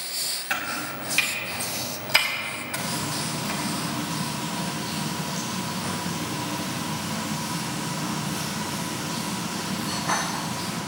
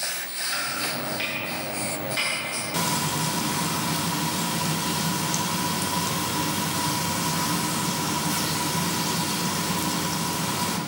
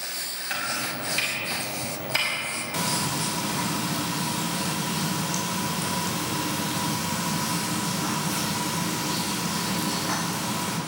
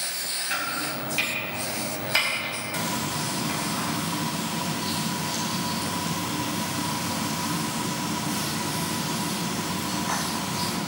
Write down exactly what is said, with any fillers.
(no speech)